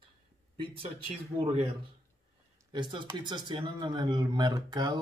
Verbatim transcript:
Pizza cheeseburger. Estas pizzas tienen en el mercado